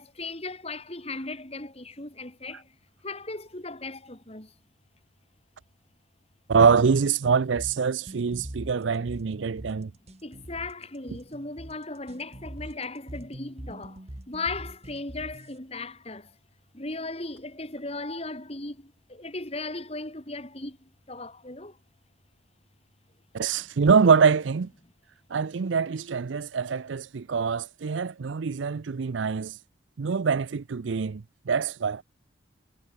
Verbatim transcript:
A stranger quietly handed them tissues and said, "Happens to the best of us." Uh, these small gestures feels bigger when you needed them. Exactly. So, moving on to our next segment, that is the deep talk. Why strangers impact us? Really, it is really a deep, it is really going to be a deep talk, you know? Yes. You know what I think? I think that strangers affect us because they have no reason to be nice, no benefit to gain. That's why.